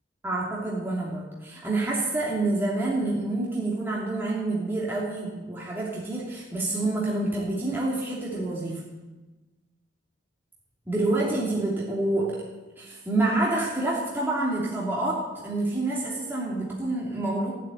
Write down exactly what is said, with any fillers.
أعتقد وأنا برضه، أنا حاسة إن زمان ممكن يكون عندهم علم كبير أوي وحاجات كتير، بس هُم كانوا مثبتين أوي في حتة الوظيفة. دلوقتي أنتِ بت و ما عدا اختلاف طبعًا الطبقات، إن في ناس أساسًا بتكون مولود